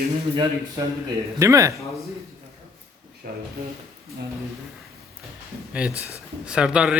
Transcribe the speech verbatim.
yirmi milyar yükseldi değeri. Değil mi? İşareti neredeydi? Evet. Serdar